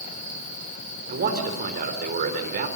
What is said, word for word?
I wanted to find out if they were at any value.